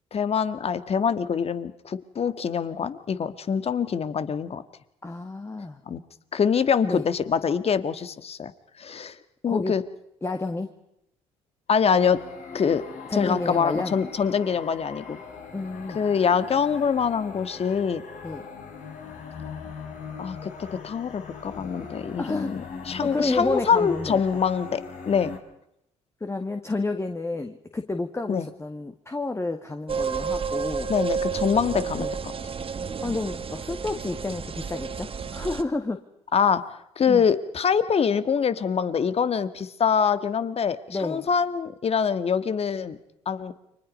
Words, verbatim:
대만 아니 대만 이거 이름 국부기념관? 이거 중정기념관 여긴 것 같아요. 아. 아무튼 근위병 네. 교대식 맞아 이게 멋있었어요. 어, 그 야경이? 아니 아니요 그 제가 아까 말한 전, 전쟁기념관이 아니고 음. 그 야경 볼 만한 곳이 음. 아 그때 그 타워를 못 가봤는데 이름 샹, 샹산 전망대. 네. 그러면 저녁에는 그때 못 가고 네. 있었던 타워를 가는 걸로 하고 네네 그 전망대 가는 거. 아 근데 쓸데없이 입장에서 비싸겠죠? 아 그 음. 타이베이 일공일 전망대 이거는 비싸긴 한데 네. 샹산이라는 여기는 안